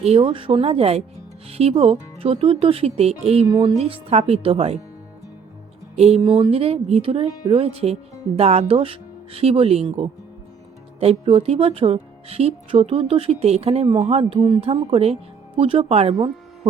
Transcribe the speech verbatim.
এও শোনা যায় শিব চতুর্দশীতে এই মন্দির স্থাপিত হয়। এই মন্দিরের ভিতরে রয়েছে দ্বাদশ শিবলিঙ্গ। তাই প্রতি বছর শিব চতুর্দশীতে এখানে মহা ধুমধাম করে পুজো পার্বণ